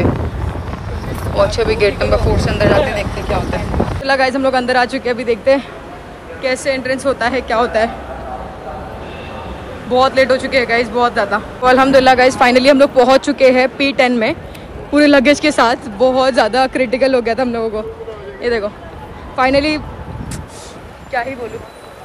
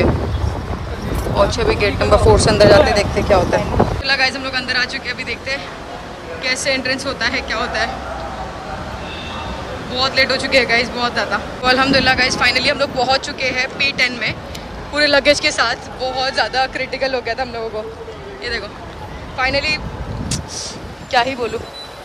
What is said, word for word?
और अभी gate number four से अंदर जाते हैं, देखते हैं क्या होता है। चला गाइस हम लोग अंदर आ चुके हैं, अभी देखते हैं कैसे एंट्रेंस होता है, क्या होता है। बहुत लेट हो चुके हैं गाइस, बहुत ज़्यादा। तो अल्हम्दुलिल्लाह गाइस फाइनली हम लोग पहुँच चुके हैं पी टेन में पूरे लगेज के साथ। बहुत ज़्यादा क्रिटिकल हो गया था हम लोगों को। ये देखो फाइनली, क्या ही बोलूँ,